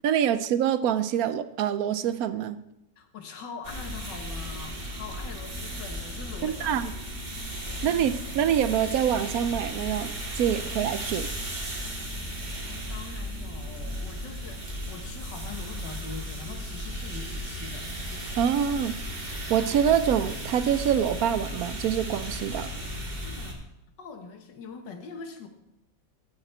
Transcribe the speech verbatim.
那你有吃过广西的螺呃螺蛳粉吗？我超爱的好吗？我超爱螺蛳粉的，是螺蛳粉。真的啊？那你那你有没有在网上买那种自己回来煮？当然有，我就是我吃好汉堡会比较多一点，然后其实自己煮吃的。哦，我吃那种它就是螺霸王嘛，就是广西的。哦，你们是你们本地会吃